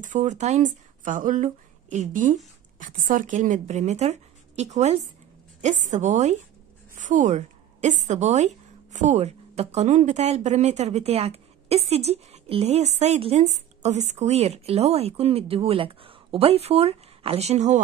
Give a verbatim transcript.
فور تايمز، فهقول له البي اختصار كلمة بريمتر equals اس باي فور، اس باي فور ده القانون بتاع البريمتر بتاعك. اس دي اللي هي السايد لينس اوف سكوير اللي هو هيكون مديهولك، وباي فور علشان هو